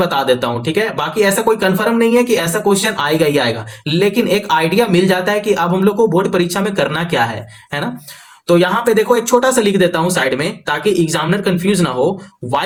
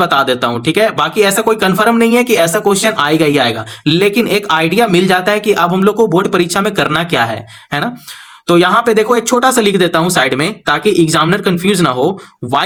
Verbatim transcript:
बता देता हूं, ठीक है। बाकी ऐसा कोई कंफर्म नहीं है कि ऐसा क्वेश्चन आएगा ही आएगा, लेकिन एक आइडिया मिल जाता है कि अब हम लोग को बोर्ड परीक्षा में करना क्या है, है ना। तो यहां पे देखो एक छोटा सा लिख देता हूं साइड में, ताकि एग्जामिनर कंफ्यूज ना हो।